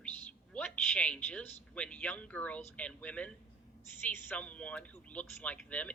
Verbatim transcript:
What changes when young girls and women see someone who looks like them